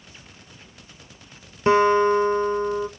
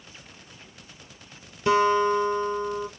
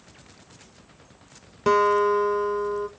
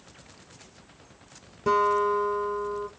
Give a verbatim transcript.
(no speech)